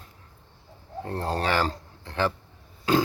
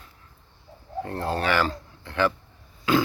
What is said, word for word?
ให้เงางามนะครับ